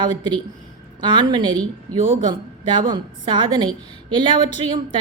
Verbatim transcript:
சாவித்திரி ஆன்மநெறி, யோகம், தவம், சாதனை எல்லாவற்றையும்